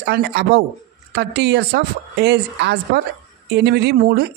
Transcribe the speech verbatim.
and above thirty years of age as per ఎనిమిది మూడు